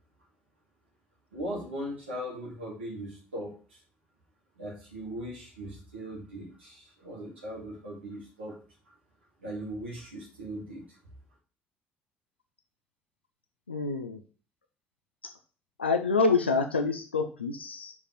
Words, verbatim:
What's one childhood hobby you stopped that you wish you still did? What's a childhood hobby you stopped that you wish you still did? Hmm. I do not wish I actually stopped this.